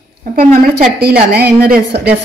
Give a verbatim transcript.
അപ്പം നമ്മൾ ചട്ടിയിലാണ് ഇന്ന് രസം